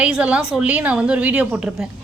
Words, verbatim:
Price எல்லாம் சொல்லி நான் வந்து ஒரு வீடியோ போட்டிருப்பேன்.